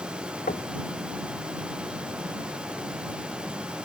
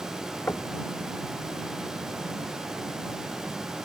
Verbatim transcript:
(no speech)